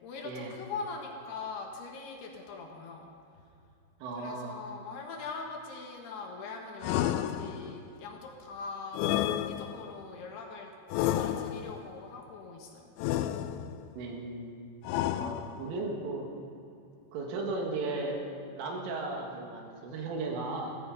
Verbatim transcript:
오히려 좀 크고 나니까 드리게 되더라고요. 그래서 어, 뭐 할머니, 할아버지나 외할머니, 외할아버지 양쪽 다 정기적으로 연락을 드리려고 하고 있어요. 네. 어, 우리는 뭐, 그, 저도 이제 남자, 저, 저 형제가